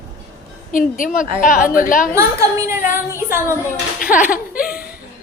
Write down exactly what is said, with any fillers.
Hindi mag, Ay, uh, ano lang. Ma'am, kami na lang, isama mo.